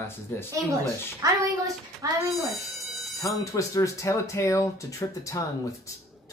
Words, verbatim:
class is this? English. English. I know English. I know English. Tongue twisters tell a tale to trip the tongue with